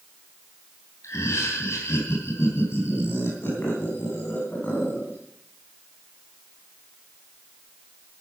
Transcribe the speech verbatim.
(no speech)